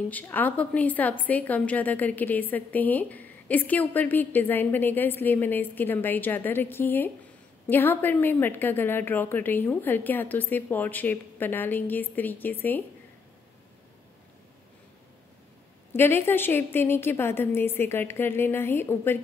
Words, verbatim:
आप अपने हिसाब से कम ज़्यादा करके ले सकते हैं। इसके ऊपर भी एक डिज़ाइन बनेगा, इसलिए मैंने इसकी लंबाई ज़्यादा रखी है। यहाँ पर मैं मटका गला ड्रॉ कर रही हूँ। हल्के हाथों से पॉट शेप बना लेंगे इस तरीके से। गले का शेप देने के बाद हमने इसे कट कर लेना है। ऊपर